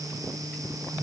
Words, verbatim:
(no speech)